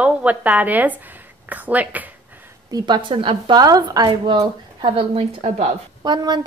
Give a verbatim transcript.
what that is, click the button above. I will have it linked above. one one